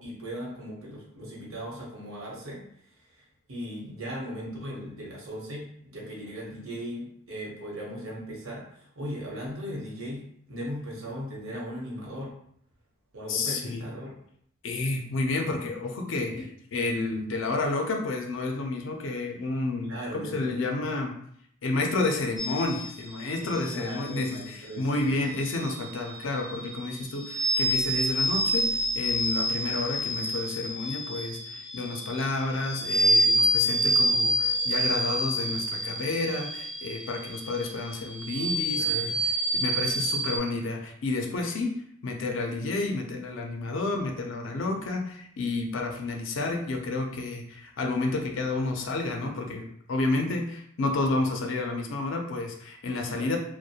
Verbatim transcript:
y puedan como que los, los invitados acomodarse. Y ya al momento del- de, las once ya que llega el D J, eh, podríamos ya empezar. Oye, hablando de D J, no hemos pensado en tener a un animador o algún Sí. presentador. Eh, muy bien, porque ojo que el de la hora loca, pues no es lo mismo que un, Claro, ¿cómo se le obviamente. llama? El maestro de ceremonias, el maestro de Claro, el ceremonias. maestro de Muy bien, ese ceremonias. nos faltaba, claro, porque como dices tú, que empiece diez de la noche, en la primera hora que el maestro de ceremonia, pues, de unas palabras, eh, nos presente como ya graduados de nuestra carrera, eh, para que los padres puedan hacer un brindis, eh, Claro. me parece súper buena idea. Y después sí, meterle al D J, meterle al animador, meterle a hora loca. Y para finalizar, yo creo que al momento que cada uno salga, ¿no? Porque obviamente no todos vamos a salir a la misma hora, pues en la salida